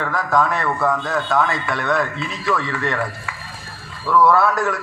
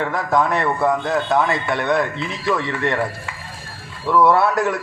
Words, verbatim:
தான் தானே உட்கார்ந்த தானை தலைவர் இனிக்கோ இருதயராஜ் ஒரு ஒரு ஆண்டுகளுக்கு